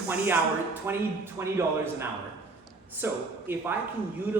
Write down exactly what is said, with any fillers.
twenty hour, twenty dollars an hour. So if I can utilize